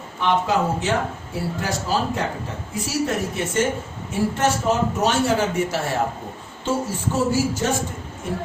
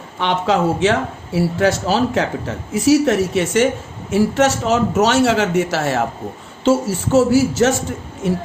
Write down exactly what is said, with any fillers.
आपका हो गया इंटरेस्ट ऑन कैपिटल। इसी तरीके से इंटरेस्ट ऑन ड्राइंग अगर देता है आपको तो इसको भी जस्ट